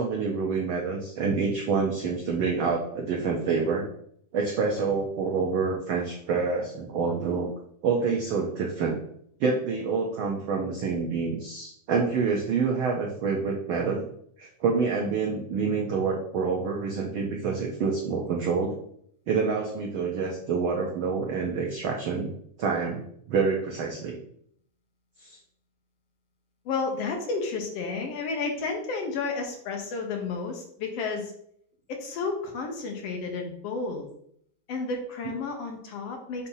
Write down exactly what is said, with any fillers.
So many brewing methods, and each one seems to bring out a different flavor. Espresso, pour over, French press, and cold brew all taste so different, yet they all come from the same beans. I'm curious, do you have a favorite method? For me, I've been leaning toward pour over recently because it feels more controlled. It allows me to adjust the water flow and the extraction time very precisely. Well, that's interesting. I mean, I tend to enjoy espresso the most because it's so concentrated and bold. And the crema on top makes